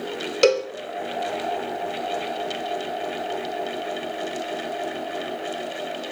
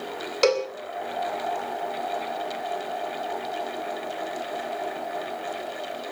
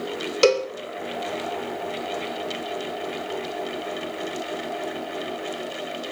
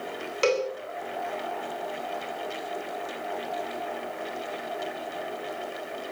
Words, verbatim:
(no speech)